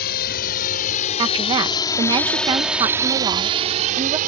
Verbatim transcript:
After that, the men took down the pot from the wall and